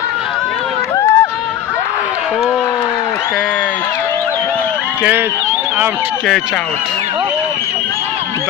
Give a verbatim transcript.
Oh, catch. Catch out, catch out.